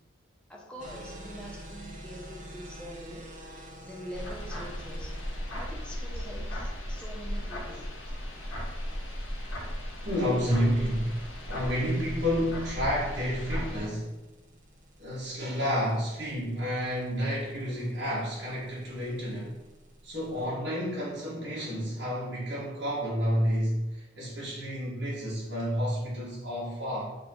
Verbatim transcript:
Of course, industry really deserve then level changes. Ethics would help so many people. Absolutely. Uh, many people track their fitness, uh, sla- sleep, and diet using apps connected to the internet. So, online consultations have become common nowadays, especially in places where hospitals are far.